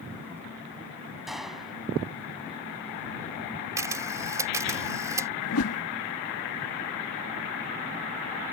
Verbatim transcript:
(no speech)